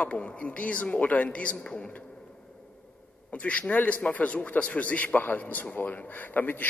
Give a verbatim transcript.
Begabung in diesem oder in diesem Punkt. Und wie schnell ist man versucht, das für sich behalten zu wollen, damit die